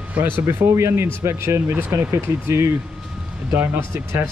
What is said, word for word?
Right, so before we end the inspection, we're just going to quickly do a diagnostic test